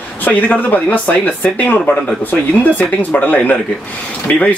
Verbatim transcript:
So இதுக்கு அடுத்து பார்த்தீங்கன்னா சைடில் செட்டிங்னு ஒரு பட்டன் இருக்கு. ஸோ இந்த செட்டிங்ஸ் பட்டன்ல என்ன இருக்கு, டிவைஸ்